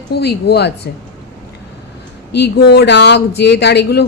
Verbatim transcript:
খুব ইগো আছে, ইগো রাগ জেদ আর এগুলো